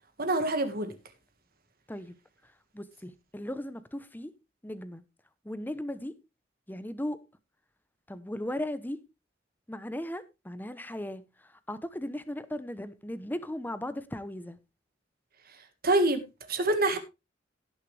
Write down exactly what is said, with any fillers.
وانا هروح اجيبهولك. طيب بصي، اللغز مكتوب فيه نجمة، والنجمة دي يعني ضوء. طب والورقة دي معناها معناها الحياة. اعتقد ان احنا نقدر ندم- ندمجهم مع بعض في تعويذة. طيب طب شوف لنا